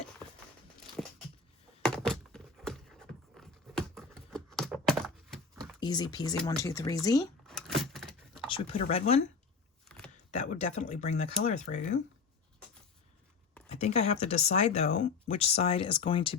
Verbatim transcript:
Easy peasy, one, two, three, Z. Should we put a red one? That would definitely bring the color through. I think I have to decide, though, which side is going to